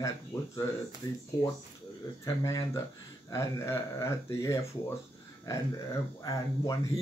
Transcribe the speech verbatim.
That was uh, the port commander and uh, at the Air Force, and uh, and when he